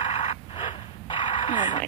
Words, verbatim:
Oh my